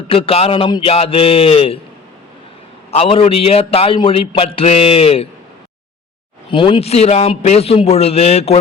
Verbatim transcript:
காரணம் யாது? அவருடைய தாய்மொழி பற்று. முன்ஷிராம் பேசும் பொழுது